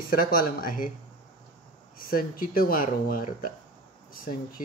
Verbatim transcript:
तिसरा कॉलम आहे संचित वारंवारता. संचित